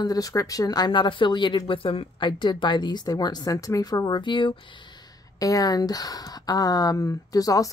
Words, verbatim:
in the description. I'm not affiliated with them. I did buy these. They weren't sent to me for a review. And um, there's also